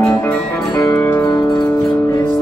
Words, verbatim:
(no speech)